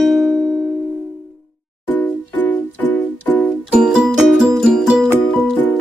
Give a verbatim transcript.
(no speech)